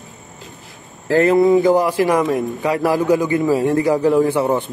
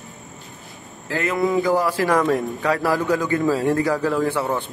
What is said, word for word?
Eh yung gawa kasi namin, kahit nalug-alugin mo yan, hindi gagalaw yun sa crossbar.